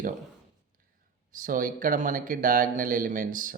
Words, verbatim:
so ఇక్కడ మనకి diagonal elements